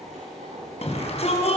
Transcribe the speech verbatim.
Come on.